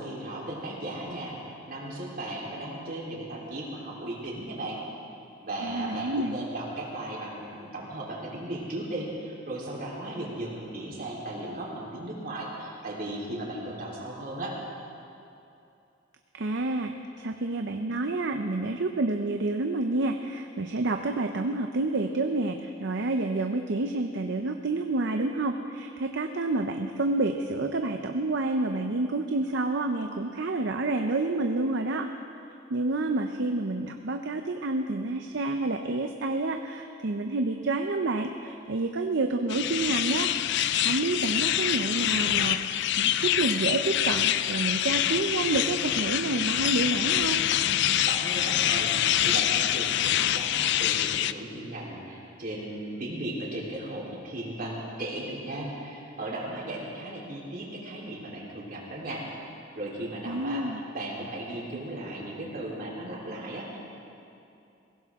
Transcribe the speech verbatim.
huyền thoại từ tác giả nha, năm xuất bản và đăng trên những tạp chí khoa học uy tín nha bạn. Và bạn cũng nên đọc các bài bằng tổng hợp bằng cái tiếng Việt trước đi, rồi sau đó dần dần chuyển sang tài liệu gốc bằng tiếng nước ngoài. Tại vì khi mà bạn cẩn trọng sâu hơn á. À, sau khi nghe bạn nói á, mình đã rút ra được nhiều điều lắm rồi nha. Mình sẽ đọc các bài tổng hợp tiếng Việt trước nè, rồi á, dần dần mới chuyển sang tài liệu gốc tiếng nước ngoài, đúng không? Cái cách á, mà bạn phân biệt giữa các bài tổng quan mà bạn nghiên cứu chuyên sâu á, nghe cũng khá là rõ ràng đối với mình luôn rồi đó. Nhưng á, mà khi mà mình đọc báo cáo tiếng Anh từ NASA hay là e ét a á, thì mình hay bị choáng lắm bạn. Tại vì có nhiều thuật ngữ chuyên ngành đó. Không biết bạn có cái mẹo nào mà giúp mình dễ tiếp cận và mình tra cứu nhanh được cái thuật ngữ này mà không bị nản không? Trên tiếng Việt và trên cái hội thiên văn trẻ Việt Nam, ở đó giải thích khá là chi tiết cái khái niệm mà bạn thường gặp đó nha. Rồi khi mà đọc á, bạn cũng phải ghi chú lại những cái từ mà nó lặp lại á.